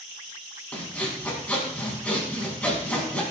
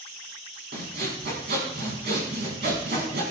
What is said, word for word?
(no speech)